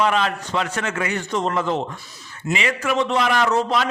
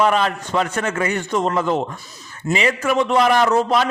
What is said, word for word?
ద్వారా స్పర్శను గ్రహిస్తూ ఉన్నదో, నేత్రము ద్వారా రూపాన్ని